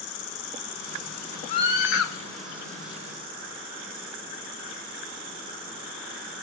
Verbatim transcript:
(no speech)